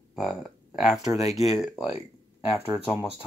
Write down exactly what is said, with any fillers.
But after they get, like, after it's almost